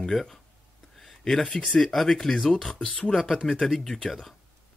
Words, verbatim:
longueur, et la fixer avec les autres sous la pâte métallique du cadre.